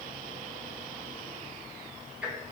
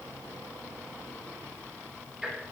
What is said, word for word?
(no speech)